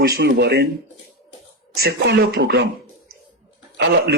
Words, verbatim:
Commission ivoirienne, c'est quoi leur programme? Alors, le